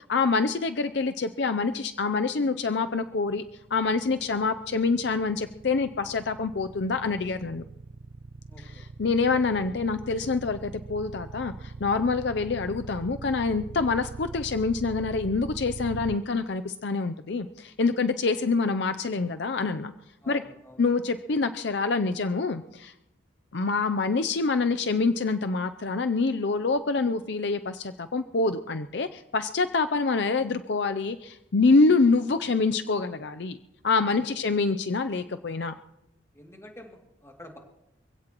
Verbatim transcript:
ఆ మనిషి దగ్గరికెళ్లి చెప్పి, ఆ మనిషి ఆ మనిషిని నువ్వు క్షమాపణ కోరి, ఆ మనిషిని క్షమా క్షమించాను అని చెప్తేనే నీకు పశ్చాత్తాపం పోతుందా అని అడిగారు నన్ను. ఓకే. నేనేమన్నానంటే, నాకు తెలిసినంత వరకైతే పోదు తాత. నార్మల్‌గా వెళ్లి అడుగుతాము. కానీ ఆయన ఎంత మనస్ఫూర్తిగా క్షమించినా గాని, అరే! ఎందుకు చేశానురా అని ఇంకా నాకు అనిపిస్తానే ఉంటది. ఎందుకంటే చేసింది మనం మార్చలేం గదా! అనన్నా. మరి అవును. అవును. నువ్వు చెప్పింది అక్షరాల నిజము. మా మనిషి మనల్ని క్షమించినంత మాత్రాన నీ లోలోపల నువ్వు ఫీలయ్యే పశ్చాత్తాపం పోదు. అంటే పశ్చాత్తాపాన్ని మనం ఎలా ఎదుర్కోవాలి? నిన్ను నువ్వు క్షమించుకోగలగాలి. ఆ మనిషి క్షమించినా లేకపోయినా. ఎందుకంటే మ అక్కడ బ